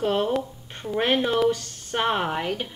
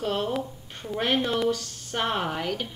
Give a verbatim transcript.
go parental side